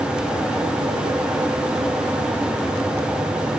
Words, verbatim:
(no speech)